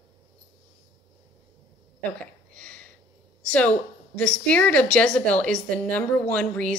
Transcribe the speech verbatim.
Okay. So the spirit of Jezebel is the number one reason